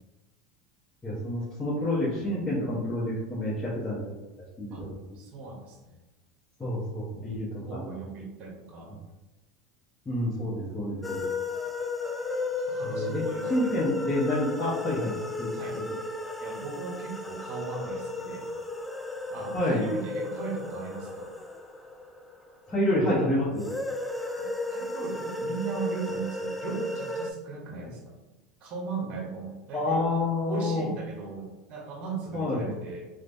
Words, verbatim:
いや、そのそのプロジェクト、深センとかのプロジェクトめっちゃやってたんだよ、私の時あ、は。そうなんですね。そうそう、ビルとか。本を読みに行ったりとか。うん、そうです、そうです、そうです。え、話の声が。深センでなる、あ、はいはい、どうぞ。はい。いや、僕も結構顔漫画好きで、あの、タイはい。料理って結構食べたことありますか？タイ料理、はい、食べますよ。タイ料理ってみんなあげると思うんですけど、量めちゃくちゃ少なくないですか？顔漫画でも、大体美味しいんあだけど、な、あ、満足に食べれあ、はい。て、